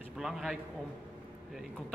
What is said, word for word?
Het is belangrijk om in contact